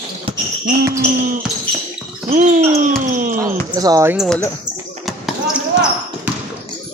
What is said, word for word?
Hmm. Hmm. Nasayang na wala.